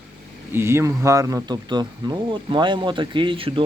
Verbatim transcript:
і їм гарно. Тобто, ну от маємо такий чудовий